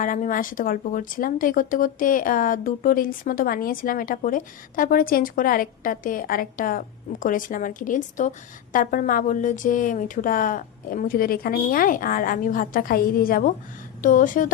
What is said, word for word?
আর আমি মায়ের সাথে গল্প করছিলাম। তো এই করতে করতে দুটো রিলস মতো বানিয়েছিলাম এটা পরে, তারপরে চেঞ্জ করে আরেকটাতে আরেকটা করেছিলাম আর কি রিলস। তো তারপর মা বলল যে মিঠুরা মিঠুদের এখানে নিয়ে আয় আর আমি ভাতটা খাইয়ে দিয়ে যাব। তো সেও